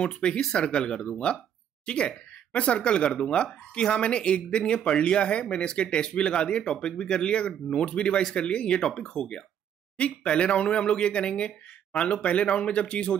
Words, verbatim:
Notes पे ही circle कर दूंगा। ठीक है, मैं सर्कल कर दूंगा कि हाँ मैंने एक दिन ये पढ़ लिया है, मैंने इसके टेस्ट भी लगा दिए, टॉपिक भी कर लिया, नोट्स भी रिवाइज कर लिए, ये टॉपिक हो गया। ठीक, पहले राउंड में हम लोग ये करेंगे। मान लो पहले राउंड में जब चीज हो